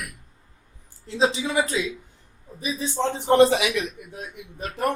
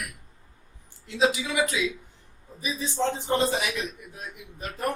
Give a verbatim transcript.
In the trigonometry, this part is called as the angle. The, the term